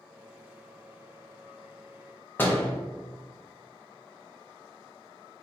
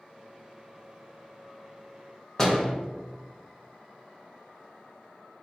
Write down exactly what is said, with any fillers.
(no speech)